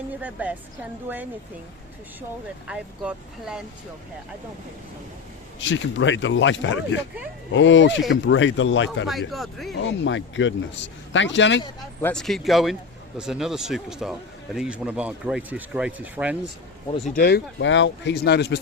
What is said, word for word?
Any rebels can do anything to show that I've got plenty of hair. I don't think so. She can braid the life out of you. Okay? Oh, okay. She can braid the life oh out of you. Oh my God, really? Oh my goodness. Thanks, Jenny. Let's keep going. There's another superstar, and he's one of our greatest, greatest friends. What does he do? Well, he's known as Mister